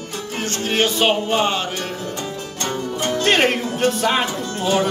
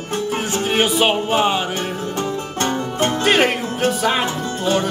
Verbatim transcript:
Quis queria salvar, tirei o casaco fora.